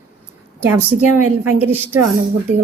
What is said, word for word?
capsicum ഭയങ്കര ഇഷ്ടമാണ് കുട്ടികൾ